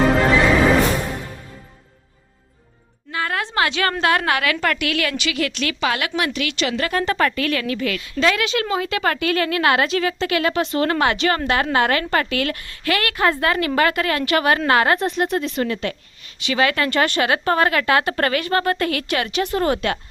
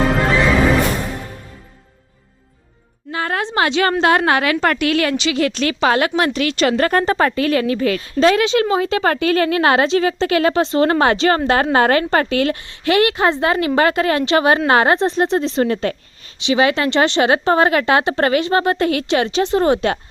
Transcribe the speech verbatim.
नाराज माजी आमदार नारायण पाटील यांची घेतली पालकमंत्री चंद्रकांत पाटील यांनी भेट। धैर्यशील मोहिते पाटील यांनी नाराजी व्यक्त केल्यापासून माजी आमदार नारायण पाटील हेही खासदार निंबाळकर यांच्यावर नाराज असल्याचं दिसून येत आहे। शिवाय त्यांच्या शरद पवार गटात प्रवेशबाबतही चर्चा सुरू होत्या।